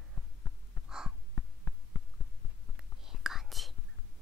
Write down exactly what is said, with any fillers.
いい感じ。